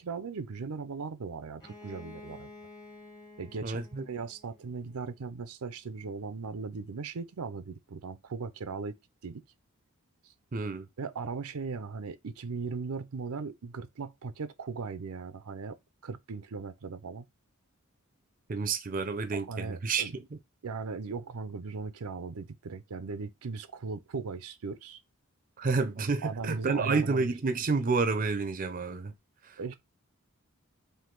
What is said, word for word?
kiralayınca güzel arabalar da var ya. Çok güzelleri var hem de. E, geçen Evet. sene de yaz tatiline giderken mesela işte biz oğlanlarla Didim'e şey kiraladıydık buradan. Kuga kiralayıp gittiydik. Hmm. Ve araba şey yani hani iki bin yirmi dört model gırtlak paket Kuga'ydı yani. Hani kırk bin kilometrede falan. Temiz gibi araba denk Hani e, gelmiş. yani yok kanka biz onu kiraladık direkt. Yani dedik ki biz Kuga, Kuga istiyoruz. Adam bize Ben Aydın'a ayarlamış. gitmek için bu arabaya bineceğim abi.